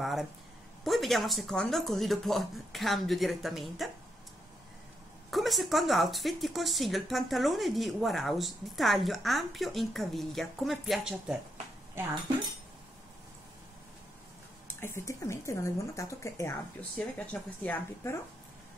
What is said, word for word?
Poi vediamo il secondo, così dopo cambio direttamente. Come secondo outfit ti consiglio il pantalone di Warehouse di taglio ampio in caviglia, come piace a te. È ampio, effettivamente non avevo notato che è ampio, sì, a me piacciono questi ampi, però